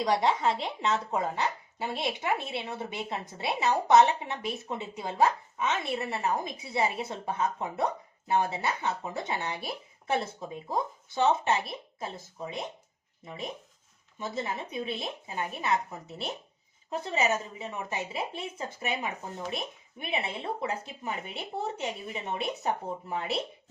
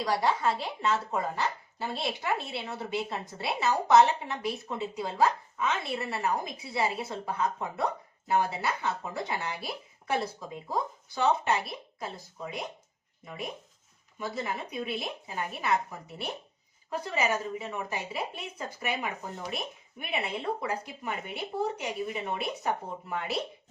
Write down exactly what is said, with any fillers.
ಇವಾಗ ಹಾಗೆ ನಾದ್ಕೊಳ್ಳೋಣ. ನಮಗೆ ಎಕ್ಸ್ಟ್ರಾ ನೀರ್ ಏನಾದ್ರು ಬೇಕನ್ಸಿದ್ರೆ ನಾವು ಪಾಲಕನ್ನ ಬೇಯಿಸ್ಕೊಂಡಿರ್ತೀವಲ್ವಾ, ಆ ನೀರನ್ನ ನಾವು ಮಿಕ್ಸಿ ಜಾರಿಗೆ ಸ್ವಲ್ಪ ಹಾಕೊಂಡು ನಾವು ಅದನ್ನ ಹಾಕೊಂಡು ಚೆನ್ನಾಗಿ ಕಲಿಸ್ಕೋಬೇಕು. ಸಾಫ್ಟ್ ಆಗಿ ಕಲಿಸ್ಕೊಳ್ಳಿ. ನೋಡಿ, ಮೊದಲು ನಾನು ಪ್ಯೂರಿಲಿ ಚೆನ್ನಾಗಿ ನಾದ್ಕೊಂತೀನಿ. ಹೊಸಬ್ರು ಯಾರಾದ್ರೂ ವಿಡಿಯೋ ನೋಡ್ತಾ ಇದ್ರೆ ಪ್ಲೀಸ್ ಸಬ್ಸ್ಕ್ರೈಬ್ ಮಾಡ್ಕೊಂಡು ನೋಡಿ. ವಿಡಿಯೋನ ಎಲ್ಲೂ ಕೂಡ ಸ್ಕಿಪ್ ಮಾಡಬೇಡಿ, ಪೂರ್ತಿಯಾಗಿ ವಿಡಿಯೋ ನೋಡಿ ಸಪೋರ್ಟ್ ಮಾಡಿ.